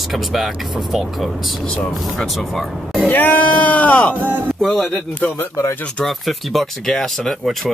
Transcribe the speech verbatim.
comes back for fault codes, so we're good so far. Yeah! Well, I didn't film it, but I just dropped fifty bucks of gas in it, which was